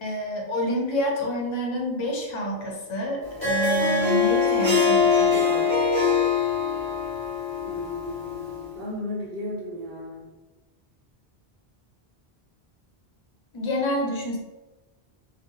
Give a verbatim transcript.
Eee, olimpiyat oyunlarının beş halkası, eee, neyi temsil ediyor? Hımm, ben bunu biliyordum ya. Genel düşün